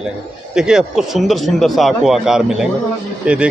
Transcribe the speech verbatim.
देखिए आपको सुंदर सुंदर सा आपको आकार मिलेंगे। ये